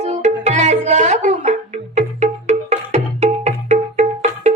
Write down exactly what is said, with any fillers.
नाच ग घुमा.